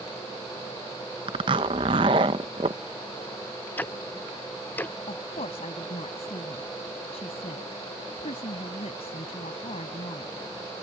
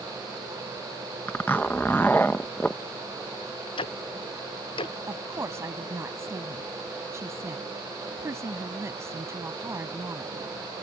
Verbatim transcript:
Of course I would not see him, she said, pursing her lips into a hard line.